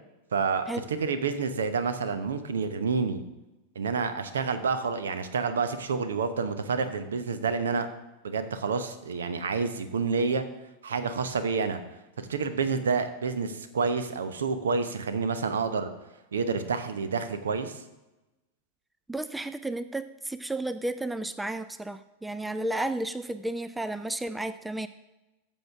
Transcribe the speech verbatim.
حلو. فتفتكري بيزنس زي ده مثلا ممكن يغنيني ان انا اشتغل بقى خلاص، يعني اشتغل بقى اسيب شغلي وافضل متفرغ للبيزنس ده، لان انا بجد خلاص يعني عايز يكون ليا حاجه خاصه بيا انا. فتفتكر البيزنس ده بيزنس كويس او سوق كويس يخليني مثلا اقدر يقدر يفتح لي دخل كويس؟ بص، حتة ان انت تسيب شغلك ديت انا مش معاها بصراحة، يعني على الاقل شوف الدنيا فعلا ماشية معاك تمام.